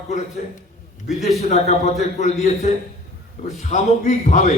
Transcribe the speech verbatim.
করেছে, বিদেশে টাকা পাচার করে দিয়েছে এবং সামগ্রিকভাবে